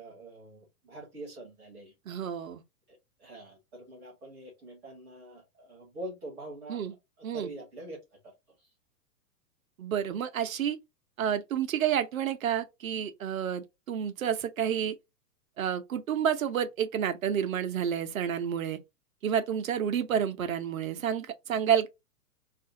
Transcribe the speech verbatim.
अ, भारतीय संध्यालय. हो. हां, तर मग आपण एकमेकांना अ, बोलतो, भावना हं, हं. तरी आपल्या व्यक्त करतो. बरं, मग अशी अ, तुमची काही आठवण आहे का, की अ, तुमचं असं काही अ, कुटुंबासोबत एक नातं निर्माण झालंय सणांमुळे किंवा तुमच्या रूढी परंपरांमुळे सांग सांगाल?